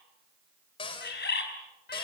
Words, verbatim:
(no speech)